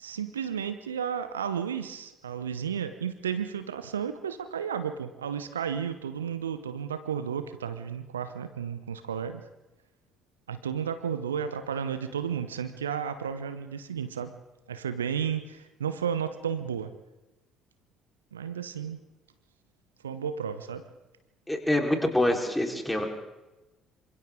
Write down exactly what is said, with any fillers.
simplesmente a, a luz, a luzinha teve infiltração e começou a cair água, pô. A luz caiu, todo mundo, todo mundo acordou, que eu tava dividindo o quarto, né, com, com os colegas. Aí todo mundo acordou e atrapalhou a noite de todo mundo, sendo que a, a prova era no dia seguinte, sabe? Aí foi bem... Não foi uma nota tão boa, mas ainda assim foi uma boa prova, sabe? É, é muito bom esse, esse esquema.